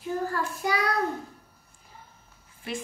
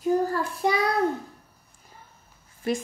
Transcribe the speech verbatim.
Trường hợp xong.